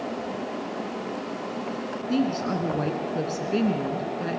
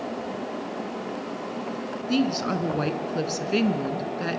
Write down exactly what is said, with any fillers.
These are the White Cliffs of England that